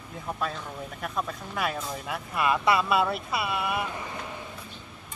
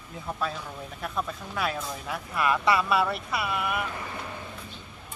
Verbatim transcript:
นี่เข้าไปเลยนะคะเข้าไปข้างในเลยนะคะตามมาเลยค่ะ